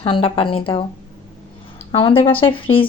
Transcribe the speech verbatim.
ঠান্ডা পানি দাও। আমাদের বাসায় ফ্রিজ